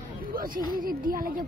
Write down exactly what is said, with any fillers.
শিখেছি দেয়ালে যে